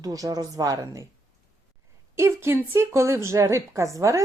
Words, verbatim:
дуже розварений. І в кінці, коли вже рибка зварилася,